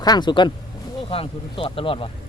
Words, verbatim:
ข้างสุดกันข้างสุดสอดตลอดวะ